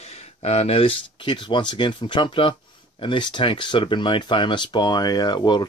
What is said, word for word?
Uh, now this kit is once again from Trumpner, and this tank's sort of been made famous by uh, World of